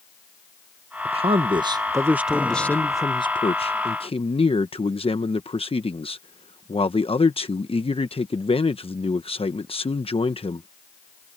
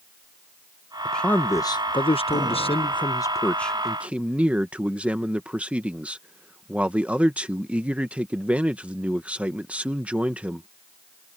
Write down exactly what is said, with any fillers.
Upon this, Featherstone descended from his perch and came near to examine the proceedings, while the other two, eager to take advantage of the new excitement, soon joined him.